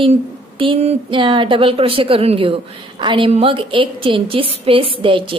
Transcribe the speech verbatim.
तीन तीन double crochet करून घेऊ आणि मग एक चेनची स्पेस द्यायची.